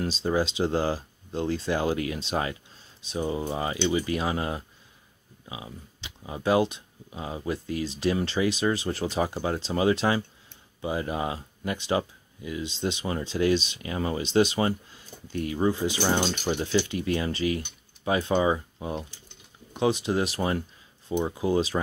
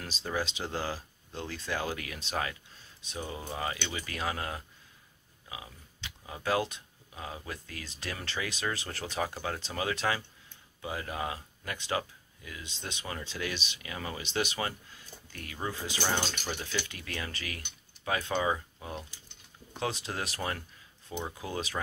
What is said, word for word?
the rest of the, the lethality inside. So uh, it would be on a, um, a belt uh, with these dim tracers, which we'll talk about at some other time. But uh, next up is this one, or today's ammo is this one, the Rufus round for the fifty B M G. By far, well, close to this one for coolest round.